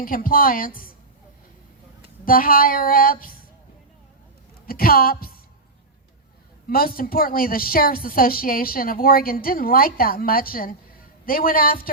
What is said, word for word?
compliance, the higher-ups, the cops, most importantly, the Sheriff's Association of Oregon didn't like that much, and they went after